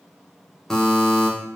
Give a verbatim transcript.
(no speech)